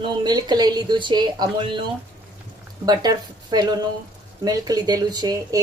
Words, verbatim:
નું મિલ્ક લઈ લીધું છે, અમૂલનું બટર ફેલોનું મિલ્ક લીધેલું છે.